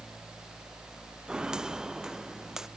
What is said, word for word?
(no speech)